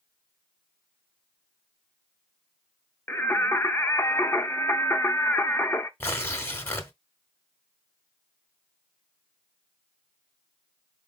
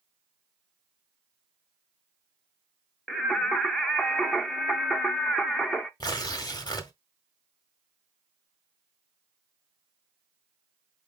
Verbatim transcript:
(no speech)